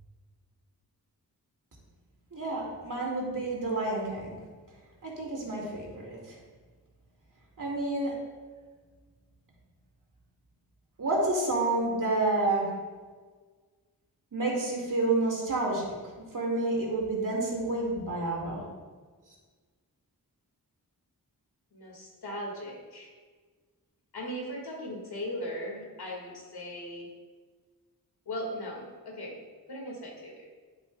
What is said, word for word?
Yeah, mine would be the Lion King. I think it's my favorite. I mean, what's a song that makes you feel nostalgic? For me, it would be Dancing Queen by ABBA.